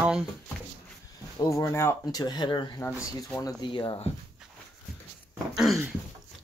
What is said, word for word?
down, over and out into a header, and I'll just use one of the uh,